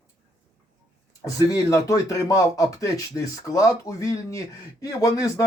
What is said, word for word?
з Вільна, той тримав аптечний склад у Вільні, і вони,